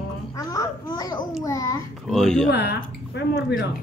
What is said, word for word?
Mama mau dua. Oh iya. Dua. Kowe umur piro?